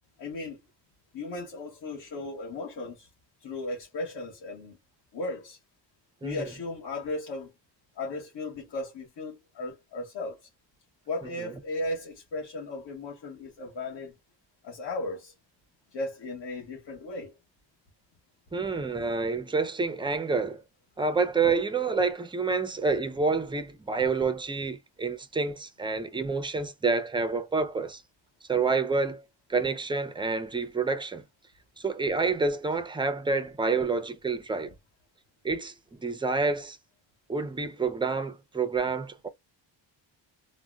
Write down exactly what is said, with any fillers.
I mean, humans also show emotions through expressions and words. We Mm-hmm. assume others have others feel because we feel our, ourselves. What if Mm-hmm. A I's expression of emotion is as valid as ours, just in a different way? Hmm, uh, interesting angle. Uh, but uh, you know, like humans uh, evolve with biology, instincts, and emotions that have a purpose: survival, connection, and reproduction. So A I does not have that biological drive. Its desires would be programmed programmed